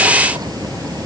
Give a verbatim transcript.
(no speech)